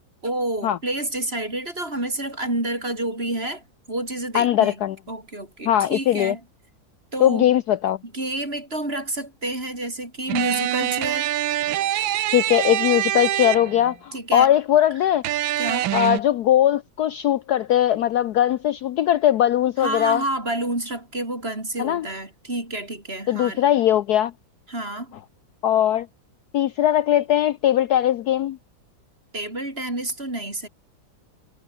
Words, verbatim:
ओ, हाँ, place decided है तो हमें सिर्फ अंदर का जो भी है वो चीजें देखनी अंदर है। करना। ओके ओके हाँ, ठीक है। इसीलिए। तो तो गेम्स बताओ। गेम एक तो हम रख सकते हैं जैसे कि म्यूजिकल चेयर। ठीक है, एक म्यूजिकल चेयर हो गया। ठीक है। और एक वो रख दे, क्या? जो गोल्स को शूट करते हैं, मतलब गन से शूट नहीं करते, बलून्स हाँ हाँ वगैरह। हाँ, बलून्स रख के वो गन से है ना? होता है, ठीक है ठीक है, तो हाँ। दूसरा ये हो गया। हाँ। और तीसरा रख लेते हैं table tennis game. Table tennis तो नहीं सही।